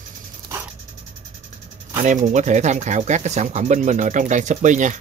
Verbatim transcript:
Anh em cũng có thể tham khảo các cái sản phẩm bên mình ở trong trang Shopee nha.